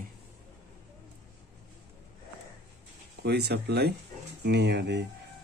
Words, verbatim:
कोई सप्लाई नहीं आ रही।